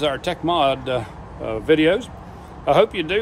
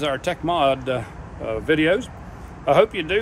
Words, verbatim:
Our Tech Mod uh, uh, videos. I hope you do.